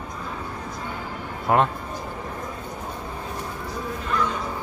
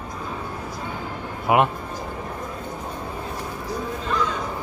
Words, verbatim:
好了。